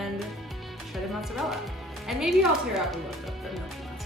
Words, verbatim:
and shredded mozzarella. And maybe I'll tear out a little bit of the milky mozzarella.